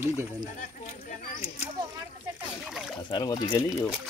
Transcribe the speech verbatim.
Ini dia kan. Asal mati kali yo.